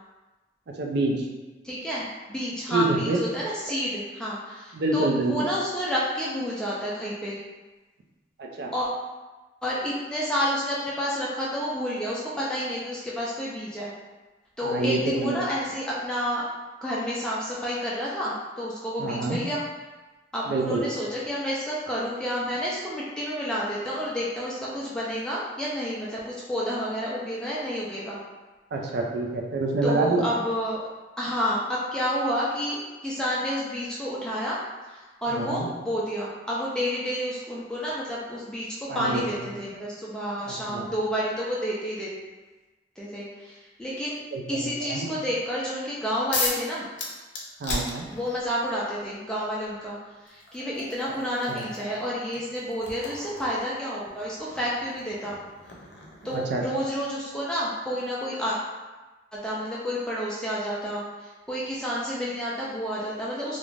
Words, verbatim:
अच्छा बीज। ठीक है, बीज, हाँ ठीक है बीज होता है ना, सीड, हाँ। तो बिल्कुल वो ना बिल्कुल। उसको रख के भूल जाता है कहीं पे। अच्छा। और, और इतने साल उसने अपने पास रखा था, वो भूल गया, उसको पता ही नहीं कि उसके पास कोई बीज है। तो हाँ ये एक तो दिन वो ना बढ़िया है। ऐसे ही अपना घर में साफ सफाई कर रहा था, तो उसको वो हाँ बीज हाँ मिल गया। अब बिल्कुल। उन्होंने सोचा कि अब मैं इसका करूँ क्या, मैं ना इसको मिट्टी में मिला देता हूँ और देखता हूँ इसका कुछ बनेगा या नहीं, मतलब कुछ पौधा वगैरह उगेगा या नहीं उगेगा। अच्छा ठीक है, फिर उसने लगा तो दिया। अब, हाँ, अब क्या हुआ कि किसान ने उस बीज को उठाया और हाँ वो हाँ। बो दिया। अब वो डेली डेली उस उनको ना, मतलब उस बीज को पानी पानी देते देते थे, मतलब सुबह अच्छा। शाम दो बारी तो वो देते ही देते थे। लेकिन फिर क्या इसी चीज हुआ। को देखकर जो उनके गांव वाले थे ना, हाँ हाँ। वो मजाक उड़ाते थे गांव वाले उनका, कि भाई इतना पुराना अच्छा बीज है और ये इसने बो दिया, तो इससे फायदा क्या होगा, इसको फेंक क्यों नहीं देता। तो अच्छा। अच्छा रोज रोज उसको ना कोई ना कोई आता, मतलब कोई पड़ोस से आ जाता, कोई किसान से मिलने आता वो आ जाता, मतलब